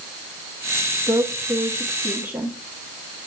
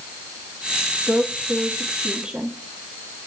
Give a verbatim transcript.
Scope purification.